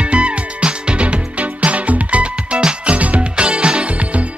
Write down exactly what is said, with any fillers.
(no speech)